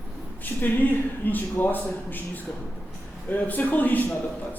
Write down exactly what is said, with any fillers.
Вчителі, інші класи, учнівська група. Психологічна адаптація.